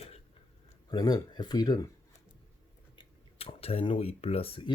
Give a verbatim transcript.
그러면 에프 일은 자연로그 이 플러스 일